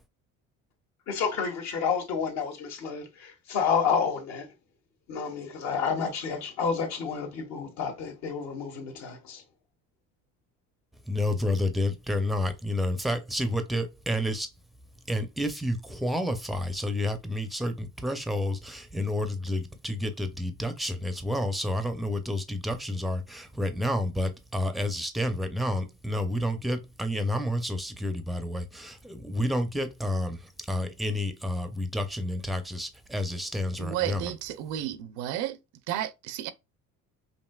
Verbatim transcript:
It's okay, Richard. I was the one that was misled, so I'll, I'll own that. You know what I mean? Because I'm actually, actually, I was actually one of the people who thought that they were removing the tax. No, brother, they're, they're not. You know, in fact, see what they're, and it's, and if you qualify, so you have to meet certain thresholds in order to, to get the deduction as well. So I don't know what those deductions are right now, but uh, as it stands right now, no, we don't get, again, I'm on Social Security, by the way, we don't get um, uh, any uh, reduction in taxes as it stands right what now. They t- wait, what? That, see...